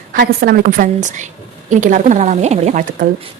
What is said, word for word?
Hi அஸ்ஸலாமு அலைக்கும் friends. இன்னைக்கு எல்லாருக்கும் நல்ல நாளாமே என்னுடைய வாழ்த்துக்கள்.